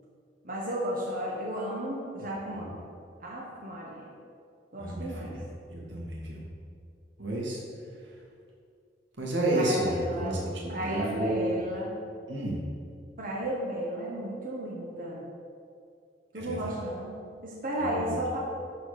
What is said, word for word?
Mas eu gosto, eu amo já com manga. Ave Maria. Ah, Gosto minha filha, demais. eu também, viu? Pois, pois é isso. Praia Bela, Vamos continuar. Eu Praia vou. Bela. Hum, Praia Bela é muito linda. Eu eu não já gosto, fui. não. Espera aí, só pra